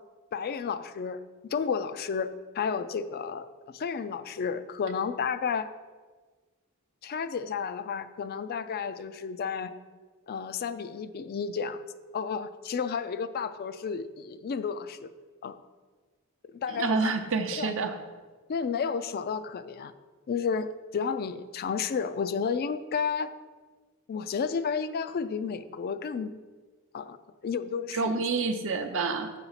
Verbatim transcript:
白人老师、中国老师，还有这个黑人老师，可能大概拆解下来的话，可能大概就是在呃三比一比一这样子。哦哦，其中还有一个大头是印度老师啊、哦，大概啊，对，是的，因为没有少到可怜，就是只要你尝试，我觉得应该，我觉得这边应该会比美国更呃有优势，容易一些吧。